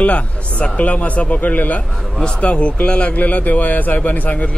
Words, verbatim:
सकला असा पकडलेला, नुसता हुकला लागलेला, तेव्हा या साहेबांनी सांगितलं